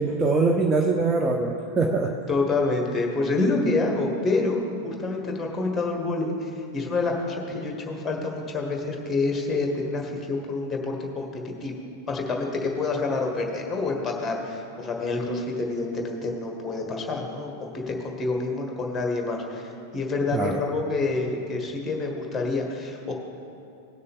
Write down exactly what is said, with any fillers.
Todos los gimnasios te agarraron. Totalmente. Pues es lo que hago, pero justamente tú has comentado el vóley y es una de las cosas que yo he hecho en falta muchas veces, que es eh, tener una afición por un deporte competitivo. Básicamente que puedas ganar o perder, ¿no? O empatar. Pues a mí el CrossFit evidentemente no puede pasar, ¿no? Compites contigo mismo, no con nadie más. Y es verdad que es Claro. algo que, que sí que me gustaría.